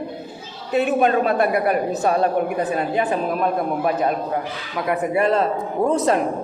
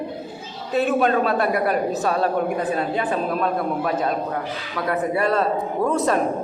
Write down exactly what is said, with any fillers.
kehidupan rumah tangga kalian. Insya Allah kalau kita senantiasa mengamalkan membaca Al-Quran, maka segala urusan